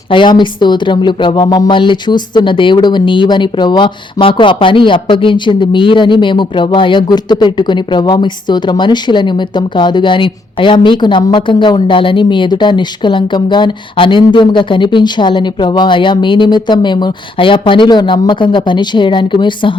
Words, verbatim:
అయా మీ స్తోత్రములు ప్రభా. మమ్మల్ని చూస్తున్న దేవుడు నీవని ప్రభా, మాకు ఆ పని అప్పగించింది మీరని మేము ప్రభా అయా గుర్తు పెట్టుకుని ప్రభా మీ స్తోత్రం. మనుషుల నిమిత్తం కాదు కానీ అయా మీకు నమ్మకంగా ఉండాలని, మీ ఎదుట నిష్కలంకంగా అనింద్యంగా కనిపించాలని ప్రభా అయా మీ నిమిత్తం మేము అయా పనిలో నమ్మకంగా పని చేయడానికి మీరు సహాయం